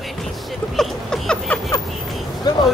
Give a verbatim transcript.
He should be, even if he leaves.